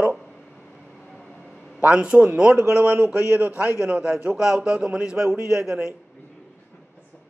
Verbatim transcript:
પાંચસો નોટ ગણવાનું કહીએ તો થાય કે ન થાય? ચોખા આવતા હોય તો મનીષભાઈ ઉડી જાય કે નહીં?